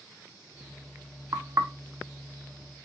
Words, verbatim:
(no speech)